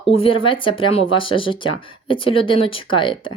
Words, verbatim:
увірветься прямо в ваше життя. Ви цю людину чекаєте.